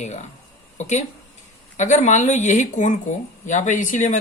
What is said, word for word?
Okay. अगर मान लो यही कोण को यहाँ पे, इसीलिए मैं